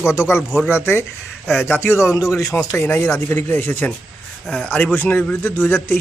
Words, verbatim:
গতকাল ভোর রাতে জাতীয় তদন্তকারী সংস্থা এনআইএর আধিকারিকরা এসেছেন আরিফ হোসেনের বিরুদ্ধে দুই হাজার তেইশ